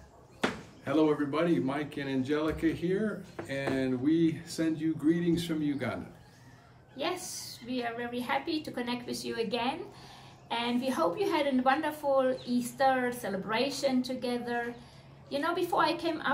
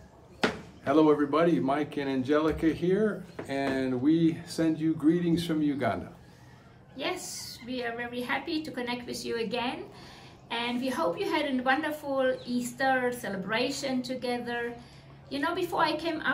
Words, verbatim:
Hello everybody, Mike and Angelica here, and we send you greetings from Uganda. Yes, we are very happy to connect with you again, and we hope you had a wonderful Easter celebration together. You know, before I came out